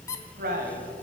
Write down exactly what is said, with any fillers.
Pray.